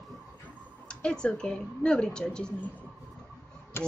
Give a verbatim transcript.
It's okay. Nobody judges me.